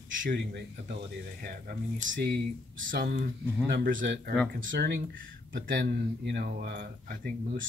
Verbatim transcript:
shooting the ability they have. I mean, you see some mm-hmm. numbers that are yeah. concerning, but then, you know, uh, I think Moose